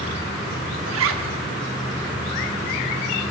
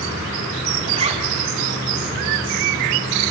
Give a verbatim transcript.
(no speech)